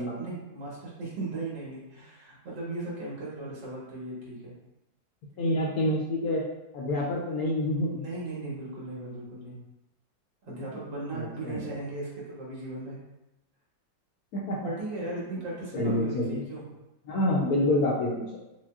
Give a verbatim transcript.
आपने मास्टर नहीं नहीं नहीं मतलब ये सब केमिकल वाले सवाल तो ये ठीक है। नहीं आप केमिस्ट्री के अध्यापक नहीं हैं। नहीं नहीं नहीं बिल्कुल नहीं, मैं बिल्कुल नहीं। अध्यापक बनना भी अच्छा नहीं चाहेंगे इसके तो कभी जीवन में। पर ठीक है यार, इतनी प्रैक्टिस तो सही काफी है होनी चाहिए, चलिए। क्यों? हाँ बिल्कुल काफी होनी चाहिए।